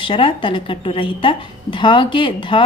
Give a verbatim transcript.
ಅಕ್ಷರ ತಲೆಕಟ್ಟು ರಹಿತ ಧಾಗೆ ಧ